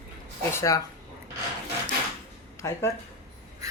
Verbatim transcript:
ईशा हाय कर.